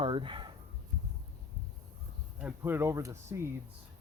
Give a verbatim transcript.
hard and put it over the seeds.